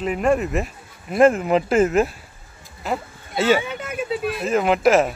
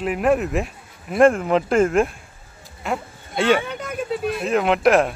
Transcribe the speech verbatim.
என்னது இது என்னது மொட்டை இது ஐயா ஐயா மொட்டை